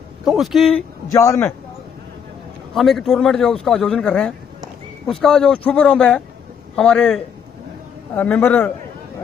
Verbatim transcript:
तो उसकी याद में हम एक टूर्नामेंट जो उसका आयोजन कर रहे हैं। उसका जो शुभारंभ है हमारे मेंबर